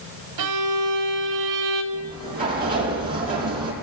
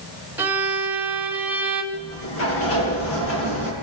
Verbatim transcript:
(no speech)